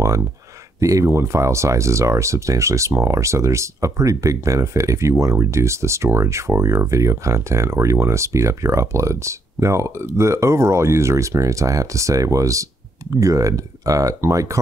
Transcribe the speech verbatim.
one, the A V one file sizes are substantially smaller. So there's a pretty big benefit if you want to reduce the storage for your video content or you want to speed up your uploads. Now, the overall user experience, I have to say, was good. Uh, my